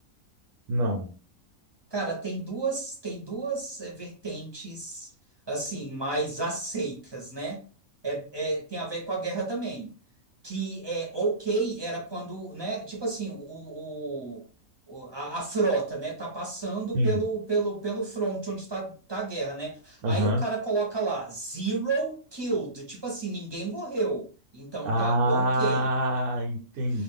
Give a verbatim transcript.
Não. Cara, tem duas, tem duas eh, vertentes assim mais aceitas, né? É, é- tem a ver com a guerra também. Que é ok era quando, né? Tipo assim, o, o- o- a, a frota, né? Tá passando Sim. pelo, pelo, pelo front onde está tá tá a guerra, né? Aí o Aham. cara coloca lá zero killed, tipo assim, ninguém morreu. Então tá ok. Ah, entendi.